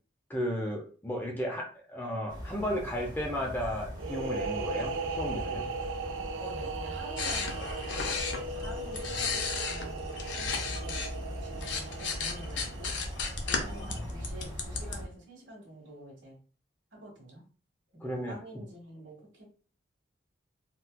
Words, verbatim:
그 뭐 이렇게 하 어 한 번 갈 때마다 비용을 내는 거예요? 수험료를요? 어 네. 그냥 하루만 하루 두 시간에서 세 시간 정도 이제 하거든요. 그러면 땅인지 뭐 포켓